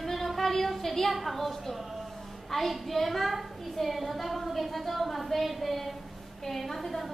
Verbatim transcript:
Menos cálido sería agosto. Hay yema y se nota como que está todo más verde, que no hace tanto